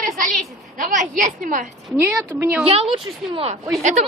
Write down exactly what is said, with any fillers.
залезет. Давай, я снимаю. Нет, мне он... Я лучше снимаю. Ой, это